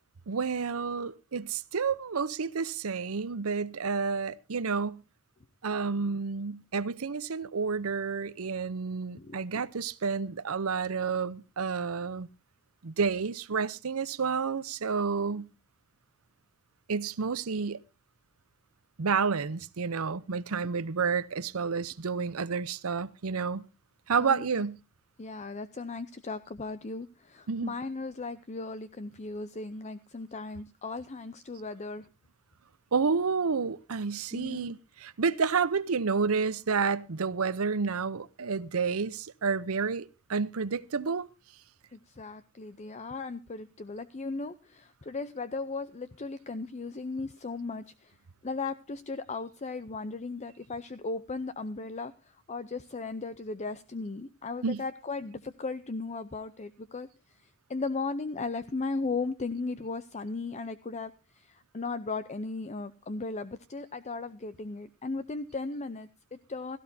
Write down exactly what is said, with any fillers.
Well, it's still mostly the same, but uh, you know, um, everything is in order, and I got to spend a lot of uh, days resting as well. So it's mostly balanced, you know, my time with work as well as doing other stuff, you know. How about Um, you? yeah, that's so nice to talk about you. Mhm. Mine was like really confusing, like sometimes all thanks to weather. Oh, I Yeah. see. But haven't you noticed that the weather nowadays are very unpredictable? Exactly, they are unpredictable. Like you know, today's weather was literally confusing me so much that I have to stood outside wondering that if I should open the umbrella or just surrender to the destiny. I was like that quite difficult to know about it because in the morning I left my home thinking it was sunny and I could have not brought any uh, umbrella, but still I thought of getting it. And within ten minutes, it turned